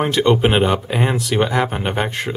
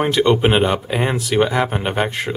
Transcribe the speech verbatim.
going to open it up and see what happened. I've actually